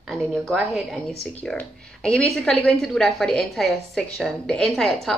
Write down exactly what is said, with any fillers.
and then you go ahead and you secure, and you're basically going to do that for the entire section, the entire top